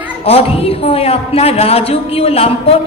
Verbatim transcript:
অধীর হয় আপনার রাজকীয় লাম্পট